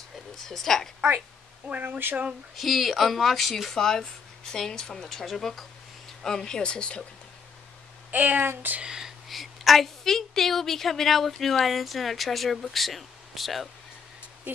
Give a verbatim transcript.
it is his tag. Alright, why don't we show him? He unlocks you five things from the treasure book. Um, here's his token thing. And I think they will be coming out with new items in a treasure book soon. So